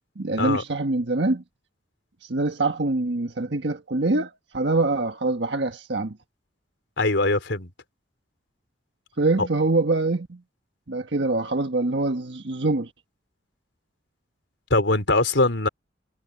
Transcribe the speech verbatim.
يعني ده مش آه. صاحب من زمان، بس ده لسه عارفه من سنتين كده في الكلية، فده بقى خلاص بقى حاجة أساسية عندي. أيوه، أيوه فهمت. فاهم؟ هو فهو بقى إيه، بقى كده بقى خلاص بقى اللي هو الز- الزمل. طب وأنت أصلًا